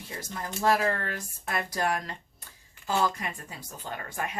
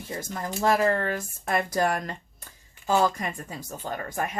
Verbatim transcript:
Here's my letters. I've done all kinds of things with letters. I have